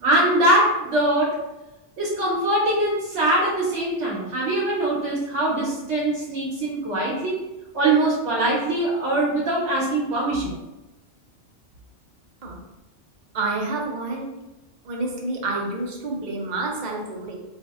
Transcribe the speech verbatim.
And that thought is comforting and sad at the same time. Have you ever noticed how distance sneaks in quietly, almost politely, or without asking permission? I have one. Honestly, I used to play myself away.